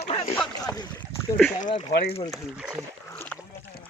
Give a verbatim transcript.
ঘরে করে